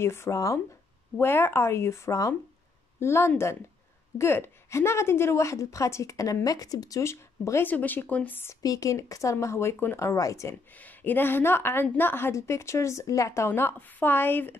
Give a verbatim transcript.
you from? Where are you from? London. Good. هنا غادي نديرو واحد البراتيك انا ما كتبتوش، بغيتو باش يكون speaking اكثر ما هو يكون writing. اذا هنا عندنا هاد البيكتشرز اللي عطاونا five